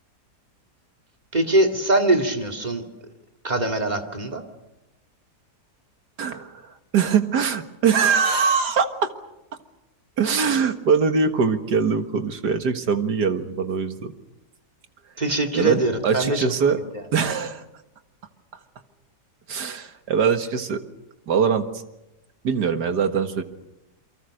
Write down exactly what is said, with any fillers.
Peki sen ne düşünüyorsun kademeler hakkında? Bana niye komik geldi bu konuşmaya? Çok samimi geldi bana o yüzden. Teşekkür Ya ben ediyorum. Sen de çok açıkçası komik geldin. ya ben açıkçası Valorant bilmiyorum ya zaten